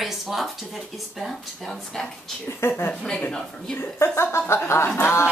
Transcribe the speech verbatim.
Glorious laughter that is bound to bounce back at you. Maybe not from you.